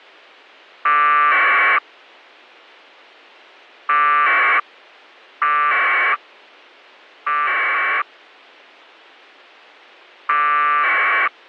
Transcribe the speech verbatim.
(no speech)